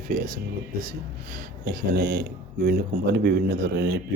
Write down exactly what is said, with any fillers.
face আমি বলতেছি এখানে বিভিন্ন কোম্পানি বিভিন্ন ধরনের